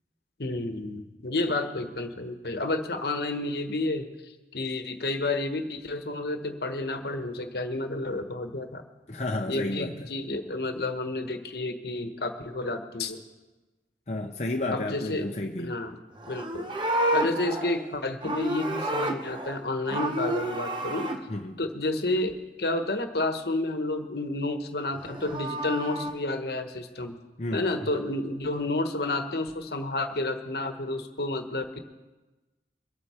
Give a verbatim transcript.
हम्म, ये बात तो एकदम सही कही। अब अच्छा, ऑनलाइन में ये भी है कि कई बार ये भी टीचर समझ लेते पढ़े ना पढ़े हमसे क्या ही मतलब है, बहुत ज्यादा। हाँ हाँ, ये सही भी एक बात है। चीज है, मतलब हमने देखी है कि काफी हो जाती है। हाँ, सही बात है, अब आपने जैसे, एकदम सही कही। हाँ बिल्कुल। अब जैसे इसके एक फायदे में ये भी समझ में आता है, ऑनलाइन का अगर मैं बात करूँ, हम्म। तो जैसे क्या होता है ना, क्लासरूम में हम लोग नोट्स बनाते हैं, तो डिजिटल नोट्स भी आ गया है सिस्टम, है ना। हम्म। तो जो हम नोट्स बनाते हैं उसको संभाल के रखना, फिर उसको मतलब कि